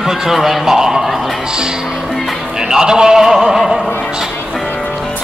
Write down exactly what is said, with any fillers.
Jupiter and Mars. In other words,